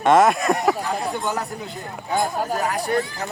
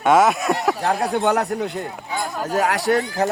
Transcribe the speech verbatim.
যার কাছে বলা ছিল সে আসেন খেলা